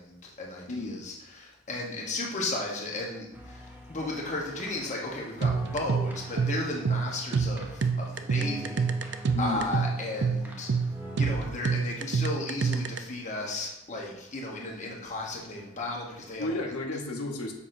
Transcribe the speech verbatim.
and, and ideas and, and supersize it. And but with the Carthaginians, like, okay, we've got boats, but they're the masters of, of the navy, uh, and you know, they're, and they can still easily defeat us, like, you know, in a, in a classic naval battle because they. Well, yeah, because I guess there's also